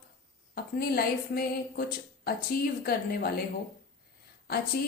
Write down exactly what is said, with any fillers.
अपनी लाइफ में कुछ अचीव करने वाले हो, अचीव